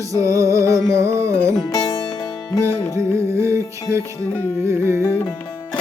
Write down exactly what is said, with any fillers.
zaman melik keklim